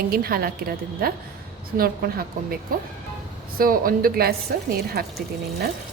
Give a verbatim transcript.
ತೆಂಗಿನ ಹಾಲು ಹಾಕಿರೋದ್ರಿಂದ ಸೊ ನೋಡ್ಕೊಂಡು ಹಾಕ್ಕೊಬೇಕು. ಸೊ ಒಂದು ಗ್ಲಾಸ್ ನೀರು ಹಾಕ್ತಿದ್ದೀನಿ ಇನ್ನು.